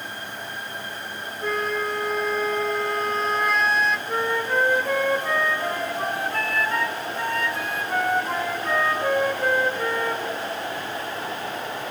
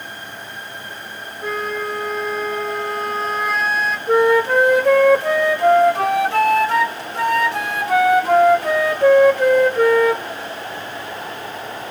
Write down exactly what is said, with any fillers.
(no speech)